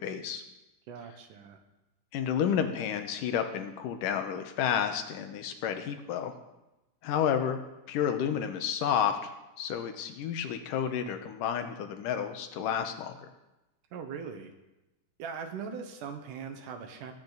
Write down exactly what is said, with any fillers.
base. Gotcha. And aluminum pans heat up and cool down really fast and they spread heat well. However, pure aluminum is soft, so it's usually coated or combined with other metals to last longer. Oh, really? Yeah, I've noticed some pans have a shiny